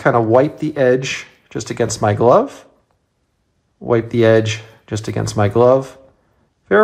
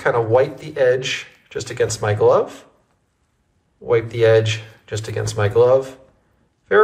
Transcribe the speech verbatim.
kind of wipe the edge just against my glove, wipe the edge just against my glove.